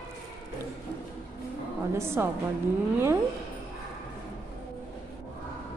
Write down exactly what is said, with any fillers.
Olha só, bolinha.